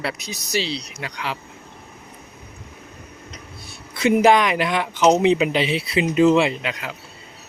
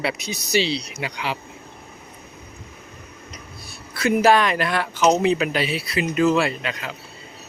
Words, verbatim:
แบบที่สี่นะครับขึ้นได้นะฮะเขามีบันไดให้ขึ้นด้วยนะครับ